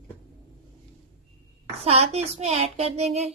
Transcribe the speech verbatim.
साथ ही इसमें ऐड कर देंगे